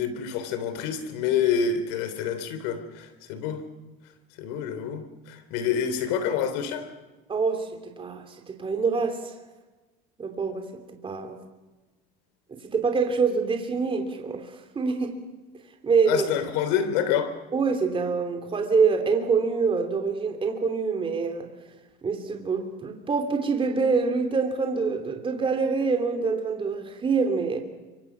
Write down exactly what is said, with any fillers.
T'es plus forcément triste, mais t'es resté là-dessus, quoi. C'est beau. C'est beau, j'avoue. Mais et c'est quoi comme race de chien? Oh, c'était pas, c'était pas une race. Le pauvre, c'était pas, c'était pas quelque chose de défini, tu vois. Mais, Ah, mais c'était un croisé? D'accord. oui, c'était un croisé euh, inconnu, euh, d'origine inconnue, mais, euh, mais ce pau- le pauvre petit bébé, lui, était en train de, de- de galérer, et moi, il était en train de rire, mais